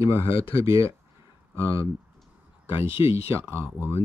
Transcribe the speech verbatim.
另外还要特别，呃，感谢一下啊，我们